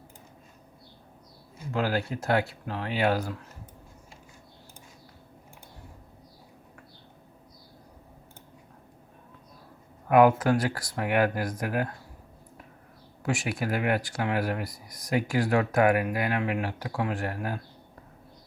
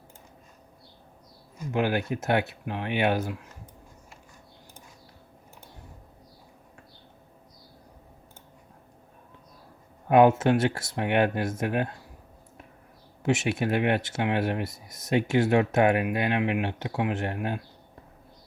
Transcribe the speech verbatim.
buradaki takip numarayı yazdım. Altıncı kısma geldiğinizde de bu şekilde bir açıklama yazabilirsiniz. sekiz dört tarihinde en on bir nokta com üzerinden